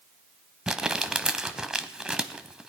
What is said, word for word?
(no speech)